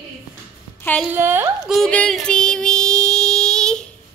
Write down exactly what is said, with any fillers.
Hello Google T V.